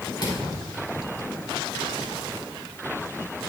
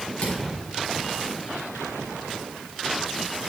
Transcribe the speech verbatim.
(no speech)